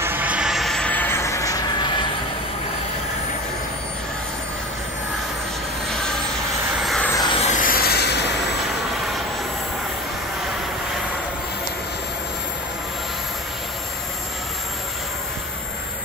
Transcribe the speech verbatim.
(no speech)